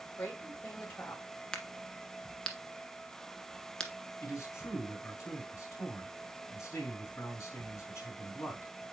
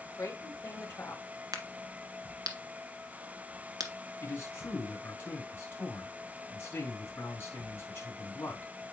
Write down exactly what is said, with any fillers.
Great family trout. It is true that our tunic was torn and stained with brown stains which had been blood.